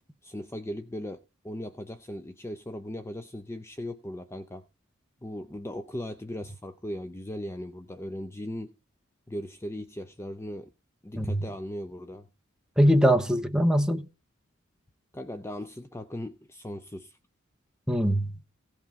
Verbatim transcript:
Sınıfa gelip böyle onu yapacaksınız, iki ay sonra bunu yapacaksınız diye bir şey yok burada kanka. Bu, burada okul hayatı biraz farklı ya. Güzel yani burada. Öğrencinin görüşleri, ihtiyaçlarını Hı. dikkate alınıyor burada. Peki devamsızlıklar nasıl? Kanka devamsızlık hakkın sonsuz. Hı.